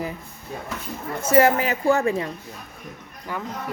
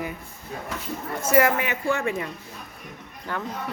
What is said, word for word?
เสื้อแม่ครัวเป็นหยังน้ำ